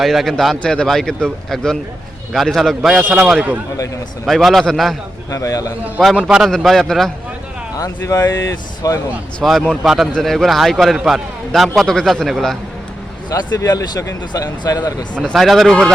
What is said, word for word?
ভাইরা কিন্তু আনছে, ভাই কিন্তু একজন গাড়ি চালক। ভাই আসসালামু আলাইকুম। ভাই ভালো আছেন না? হ্যাঁ ভাই আলহামদুলিল্লাহ। কয় মন পাট আনছেন ভাই আপনারা? আনছি ভাই ছয় মন। ছয় মন পাট আনছেন, এগুলো হাই কোয়ালিটির পাট। দাম কত করে যাচ্ছেন এগুলা? চারশো বিয়াল্লিশশো, কিন্তু চার হাজার মানে চার হাজার উপর।